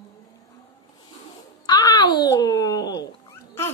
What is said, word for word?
Ow!